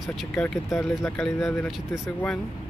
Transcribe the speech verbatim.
Vamos a checar qué tal es la calidad del H T C One.